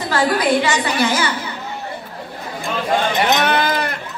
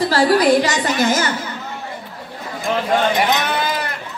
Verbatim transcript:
Xin mời quý vị ra sàn nhảy ạ. À.